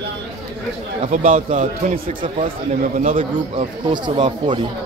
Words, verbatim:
Of about uh, twenty-six of us, and then we have another group of close to about forty.